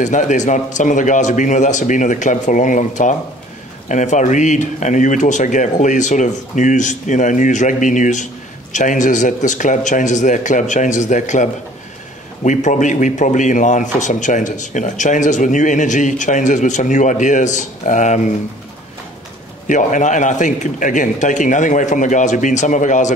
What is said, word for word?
There's not, there's not, some of the guys who've been with us have been with the club for a long, long time. And if I read, and you would also get all these sort of news, you know, news, rugby news, changes at this club, changes that club, changes that club. We probably, we probably in line for some changes, you know, changes with new energy, changes with some new ideas. Um, yeah, and I, and I think, again, taking nothing away from the guys who've been, some of the guys have